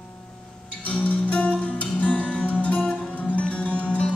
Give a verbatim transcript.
(no speech)